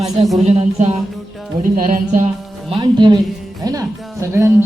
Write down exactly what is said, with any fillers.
माझ्या गुरुजनांचा वडीलधाऱ्यांचा मान ठेवेल है ना सगळ्यांचा।